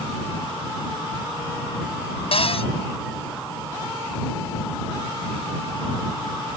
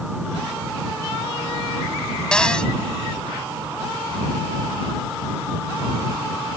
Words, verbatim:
(no speech)